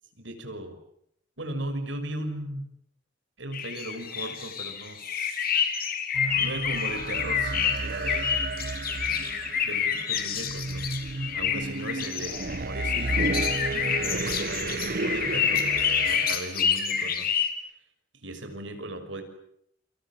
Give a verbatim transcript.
Y de hecho, bueno, no, yo vi un, era un trailer o un corto, pero no, no era como de terror, sino que era de, de, de muñecos, ¿no? A una señora se le moría su hijo, y a través de un muñeco, ¿no? Y ese muñeco no puede